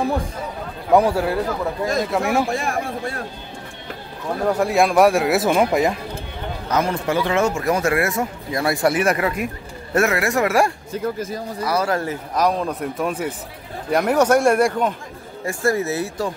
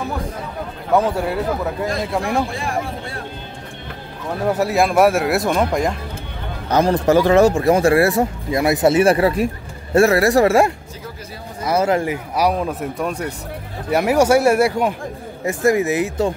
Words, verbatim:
Vamos, vamos de regreso por acá en el camino. ¿A dónde va a salir? Ya no va de regreso, ¿no? Para allá. Vámonos para el otro lado porque vamos de regreso. Ya no hay salida, creo aquí. ¿Es de regreso, verdad? Sí, creo que sí. Vamos a ir. Órale, vámonos entonces. Y amigos, ahí les dejo este videito.